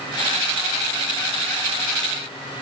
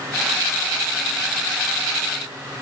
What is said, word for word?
(no speech)